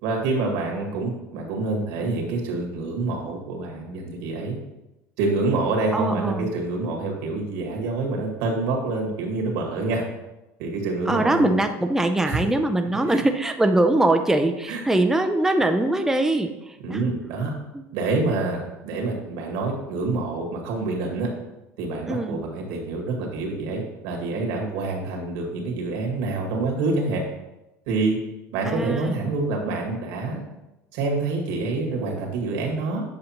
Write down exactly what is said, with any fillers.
Và khi mà bạn cũng bạn cũng nên thể hiện cái sự ngưỡng mộ của bạn dành cho chị ấy. Sự ngưỡng mộ ở đây không phải là Ờ. cái sự ngưỡng mộ theo kiểu giả dối mà nó tâng bốc lên, kiểu như, nó bợ nha, thì cái sự ngưỡng Ờ, đó, mộ mình đang cũng ngại ngại nếu mà mình nói mình mình ngưỡng mộ chị thì nó nó nịnh quá đi. Đó. Ừm, đó, để mà để mà bạn nói ngưỡng mộ mà không bị nịnh á, thì bạn bắt buộc Ừm. bạn phải tìm hiểu rất là kỹ về chị ấy, là chị ấy đã hoàn thành được những cái dự án nào trong quá khứ chẳng hạn. Thì bạn có thể nói À. thẳng luôn là bạn đã xem thấy chị ấy đã hoàn thành cái dự án đó.